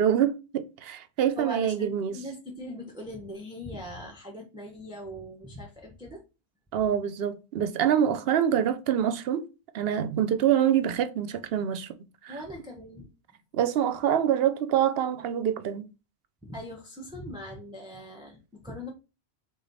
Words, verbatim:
خايفة طب ما علشان في يعجبنيش. ناس كتير بتقول ان هي حاجات نية ومش عارفة ايه كده. اه بالظبط، بس انا مؤخرا جربت المشروم. انا كنت طول عمري بخاف من شكل المشروم، وانا كمان. بس مؤخرا جربته، طلع طعمه حلو جدا. ايوه، خصوصا مع المكرونة